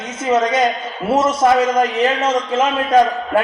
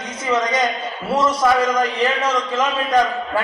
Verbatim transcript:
ಇಸಿವರೆಗೆ ಮೂರು ಸಾವಿರದ ಏಳ್ನೂರು ಕಿಲೋಮೀಟರ್